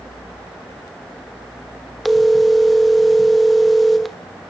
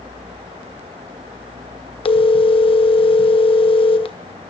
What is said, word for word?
(no speech)